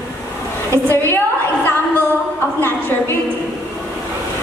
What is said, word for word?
It's a real example of natural beauty.